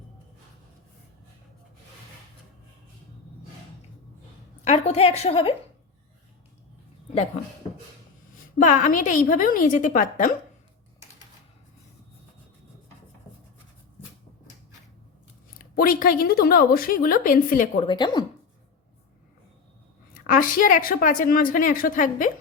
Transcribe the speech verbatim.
আর কোথায় একশো হবে দেখো, বা আমি এটা এইভাবেও নিয়ে যেতে পারতাম, পরীক্ষায় কিন্তু তোমরা অবশ্যই এগুলো পেন্সিলে করবে, কেমন? আশি আর একশো পাঁচের মাঝখানে একশো থাকবে,